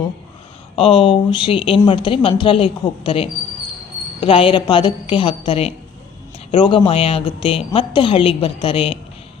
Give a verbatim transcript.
ಶ್ರೀ ಏನು ಮಾಡ್ತಾರೆ, ಮಂತ್ರಾಲಯಕ್ಕೆ ಹೋಗ್ತಾರೆ, ರಾಯರ ಪಾದಕ್ಕೆ ಹಾಕ್ತಾರೆ, ರೋಗ ಮಾಯ ಆಗುತ್ತೆ, ಮತ್ತೆ ಹಳ್ಳಿಗೆ ಬರ್ತಾರೆ.